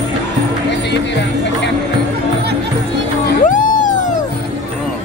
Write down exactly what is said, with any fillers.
(no speech)